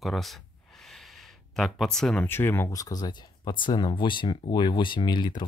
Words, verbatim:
раз. Так, по ценам, что я могу сказать? По ценам восемь, ой, восемь миллилитров